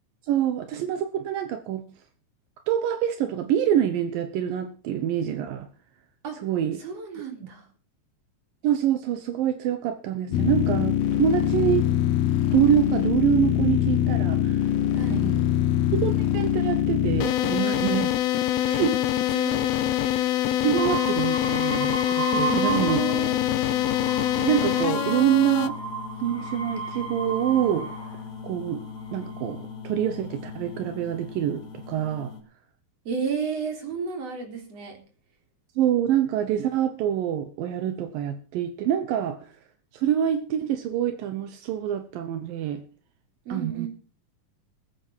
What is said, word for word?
そう、私もそこでなんかこう、オクトーバーフェストとかビールのイベントやってるなっていうイメージがすあ、ごい、そうなんだ。そうそうそう、すごい強かったんですよ。なんか友達に、同僚か同僚の子に聞いたら、あはい。の、そこのイベントやってて、隣で、フードマーケットみたいなのやってて、果物の。なんかこう、いろんな品種のいちごを、こう、なんかこう、取り寄せて食べ比べができるとか、ええー、そんなのあるんですね。そう、なんかデザートをやるとかやっていて、なんか、それは言っててすごい楽しそうだったので、うんうあの、ん。